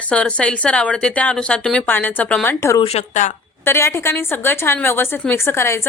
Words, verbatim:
Sir सैलसर आवडते त्यानुसार तुम्ही पाण्याचं प्रमाण ठरवू शकता। तर या ठिकाणी सगळं छान व्यवस्थित मिक्स करायचं